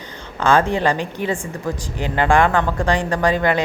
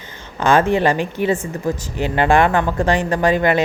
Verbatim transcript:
ஆதி எல்லாமே கீழே சிந்து போச்சு. என்னடா நமக்கு தான் இந்த மாதிரி வேலை